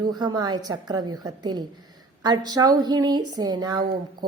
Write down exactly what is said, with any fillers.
വ്യൂഹമായ ചക്രവ്യൂഹത്തിൽ അക്ഷൗഹിണി സേനാവും